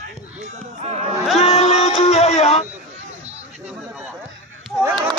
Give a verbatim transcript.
खेल लीजिए यहाँ